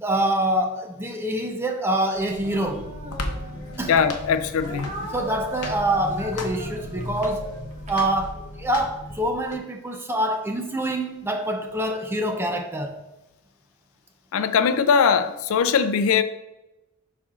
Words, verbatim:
uh, the, he is a, uh, a hero. Yeah, absolutely. So that's the uh, major issues because uh, yeah, so many people are influencing that particular hero character. And coming to the social behavior